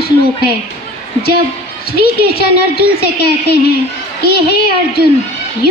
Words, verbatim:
श्लोक है, जब श्री कृष्ण अर्जुन से कहते हैं कि हे अर्जुन,